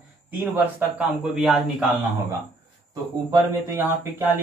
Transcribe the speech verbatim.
तीन वर्ष तक का हमको ब्याज निकालना होगा। तो ऊपर में तो यहाँ पे क्या